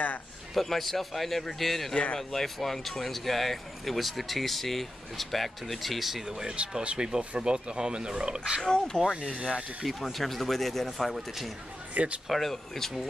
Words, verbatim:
Yeah. But myself, I never did, and yeah. I'm a lifelong Twins guy. It was the T C. It's back to the T C the way it's supposed to be, both for both the home and the road. So. How important is that to people in terms of the way they identify with the team? It's part of it's